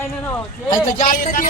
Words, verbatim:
Ay, to,